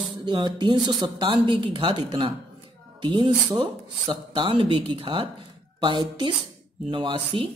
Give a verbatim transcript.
तीन सौ सत्तानवे की घात इतना, तीन सौ सत्तानवे की घात पैंतीस नवासी